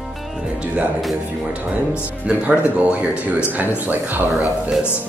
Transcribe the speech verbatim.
And I do that maybe a few more times. And then part of the goal here too is kind of to like cover up this